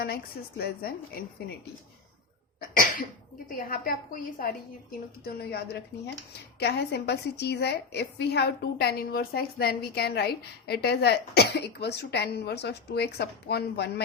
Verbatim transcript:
X is less than infinity. तो यहाँ पे आपको ये सारी तीनों की दोनों याद रखनी है। क्या है, सिंपल सी चीज़ है, if we have to tan inverse x then we can write it is equals to tan inverse of to x upon one